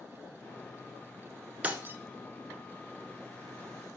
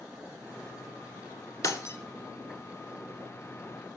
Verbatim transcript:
(no speech)